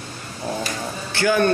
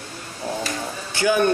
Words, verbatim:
어, 귀한